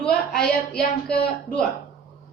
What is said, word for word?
dua ayat yang kedua.